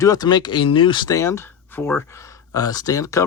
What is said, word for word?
do have to make a new stand for uh, stand cover.